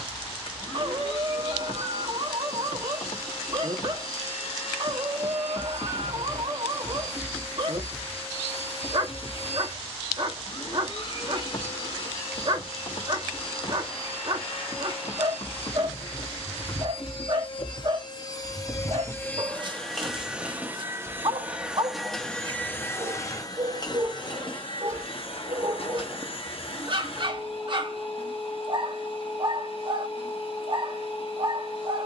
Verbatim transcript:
(no speech)